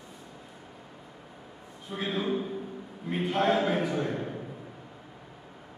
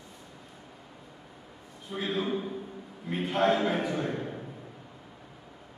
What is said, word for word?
So we do methyl benzoate.